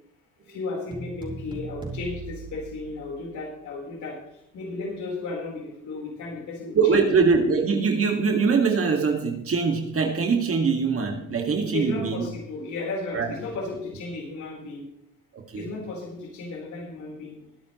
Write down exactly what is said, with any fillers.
feel as if maybe okay, I will change this person, I will do that, I will do that. Maybe let me just go along with the flow. With time, the person will Wait, wait, change. wait, wait. You, you, you, you you made mention of something. Change. Can, can you change a human? Like, can you It's change a not being? possible. Yeah, that's what I'm saying. It's not possible to change a human being. It's Okay. not possible to change another human being.